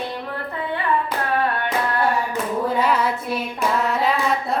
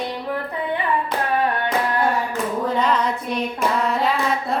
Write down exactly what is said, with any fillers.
કેમ થયા કાળા ગોરા છે તારા